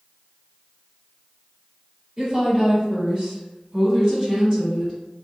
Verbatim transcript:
If I die first, oh, there's a chance of it.